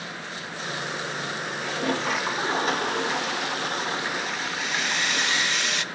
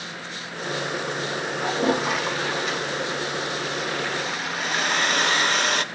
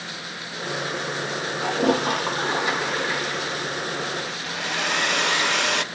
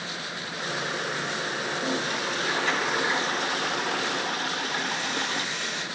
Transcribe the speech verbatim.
(no speech)